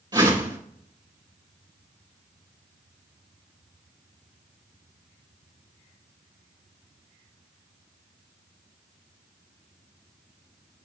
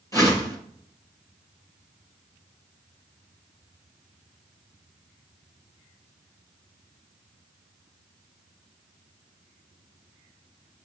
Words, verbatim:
(no speech)